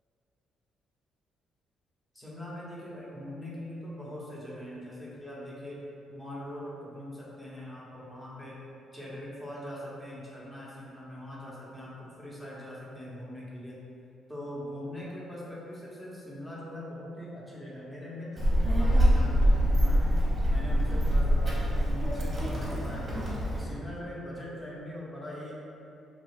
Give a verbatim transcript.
शिमला में देखिए भाई घूमने के लिए तो बहुत से जगह हैं, जैसे कि आप देखिए मॉल रोड घूम सकते हैं आप, वहाँ पे चेडविक फॉल जा सकते हैं, एक झरना है शिमला में, वहाँ जा सकते हैं आप, कुफरी साइड जा सकते हैं घूमने के लिए। तो घूमने के पर्सपेक्टिव से से शिमला जो है बहुत ही अच्छी जगह है। मेरे मित्र भी वहाँ पे जाना चाहते हैं, मैंने उनसे थोड़ा सा बात की, उन्होंने मुझे बताया कि शिमला जो है बजट फ्रेंडली और बड़ा ही